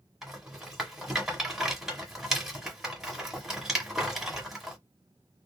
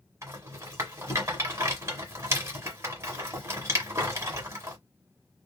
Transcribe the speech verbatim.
(no speech)